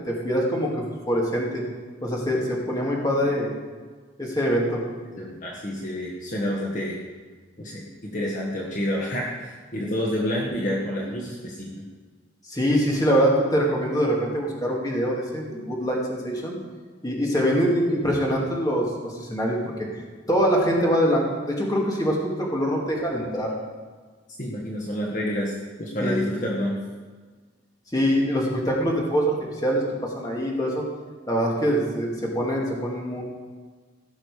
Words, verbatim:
te vieras como que fosforescente. O sea, se, se ponía muy padre ese evento. Así se suena bastante, no sé, interesante o chido. Ir todos de blanco y ya con las luces, pues sí. Sí, sí, sí, la verdad te recomiendo de repente buscar un video de ese, de Good Light Sensation, y, y se ven impresionantes los, los escenarios, porque toda la gente va de blanco. De hecho, creo que si vas con otro color no te dejan entrar. Sí, imagino, son las reglas, pues para disfrutar, ¿no? Sí, los espectáculos de fuegos artificiales que pasan ahí y todo eso, la verdad es que se, se ponen, se ponen muy,